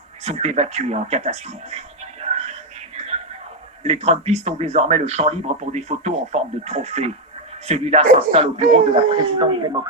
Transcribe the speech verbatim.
sont évacués en catastrophe. Les Trumpistes ont désormais le champ libre pour des photos en forme de trophée. Celui-là s'installe au bureau de la présidente démocrate.